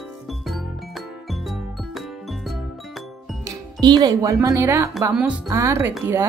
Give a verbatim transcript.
Y de igual manera vamos a retirar